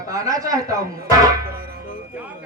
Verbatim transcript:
बताना चाहता हूँ।